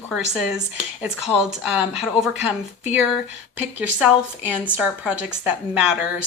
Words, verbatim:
courses. It's called um, How to Overcome Fear, Pick Yourself, and Start Projects That Matter.